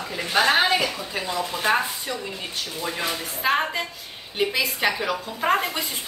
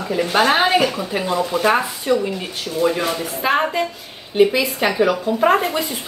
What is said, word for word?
Anche le banane che contengono potassio, quindi ci vogliono d'estate. Le pesche anche le ho comprate. Questi